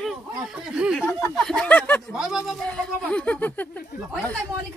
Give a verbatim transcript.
भाइ भाइ भाइ भाइ